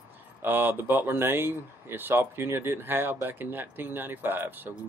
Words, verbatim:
Uh, the Butler name is an opportunity I didn't have back in nineteen ninety-five, so we